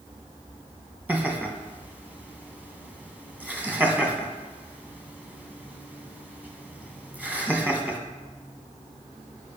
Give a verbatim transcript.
(no speech)